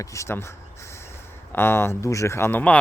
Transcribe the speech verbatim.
jakichś tam a, dużych anomalii.